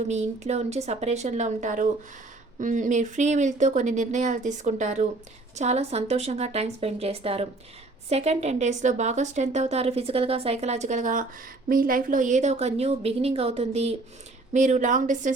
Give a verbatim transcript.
మీ ఇంట్లో నుంచి సపరేషన్లో ఉంటారు, మీరు ఫ్రీ విల్తో కొన్ని నిర్ణయాలు తీసుకుంటారు, చాలా సంతోషంగా టైం స్పెండ్ చేస్తారు. సెకండ్ టెన్ డేస్లో బాగా స్ట్రెంత్ అవుతారు ఫిజికల్గా, సైకలాజికల్గా. మీ లైఫ్లో ఏదో ఒక న్యూ బిగినింగ్ అవుతుంది. మీరు లాంగ్ డిస్టెన్స్